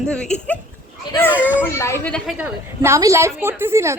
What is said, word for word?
বান্ধবী এটা এখন লাইভে দেখাইতে হবে না, আমি লাইভ করতেছি না